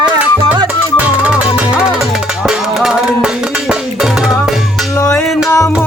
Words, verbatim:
জীবনে লয় নাম